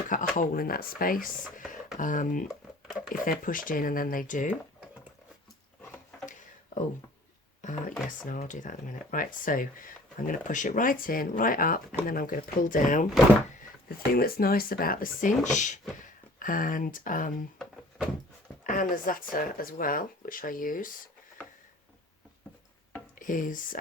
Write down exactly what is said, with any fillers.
cut a hole in that space um, if they're pushed in, and then they do. Oh, uh, yes, no, I'll do that in a minute. Right, so I'm going to push it right in, right up, and then I'm going to pull down. The thing that's nice about the cinch and um, and the Zutta as well, which I use, is